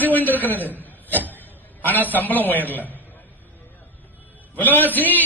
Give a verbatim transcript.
உயர்ந்திருக்கிறது, ஆனா சம்பளம் உயரல. விலைவாசி